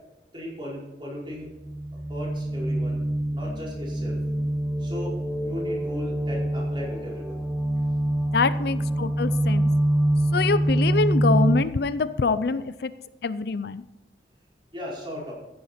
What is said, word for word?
tree pol- polluting hurts everyone, not just itself. So you need rule that apply to everyone. That makes total sense. So you believe in government when the problem affects everyone. Yeah, sort of.